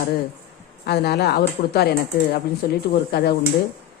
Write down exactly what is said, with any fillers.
அதனால் அவர் கொடுத்தார் எனக்கு அப்படின்னு சொல்லிட்டு ஒரு கதை உண்டு.